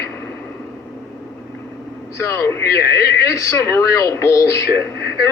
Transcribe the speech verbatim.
So, yeah, it, it's some real bullshit. It